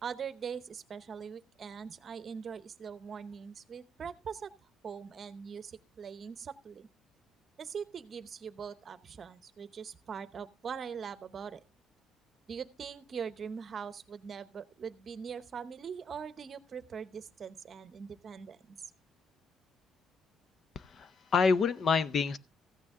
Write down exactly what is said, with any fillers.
Other days, especially weekends, I enjoy slow mornings with breakfast at home and music playing softly. The city gives you both options, which is part of what I love about it. Do you think your dream house would never would be near family, or do you prefer distance and independence? I wouldn't mind being